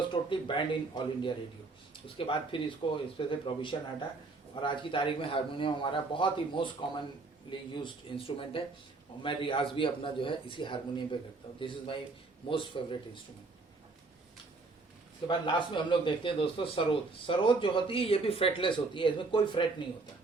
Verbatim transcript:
Totally band in all India radio. उसके बाद फिर इसको इस पे से प्रोविजन हटा और आज की तारीख में हारमोनियम हमारा बहुत ही मोस्ट कॉमनली यूज्ड इंस्ट्रूमेंट है और मैं रियाज भी अपना जो है इसी हारमोनियम पे करता हूँ। This is my most favourite instrument. उसके बाद लास्ट में हम लोग देखते हैं दोस्तों सरोद। सरोद जो होती है ये भी फ्रेटलेस होती है, इसमें कोई फ्रेट नहीं होता।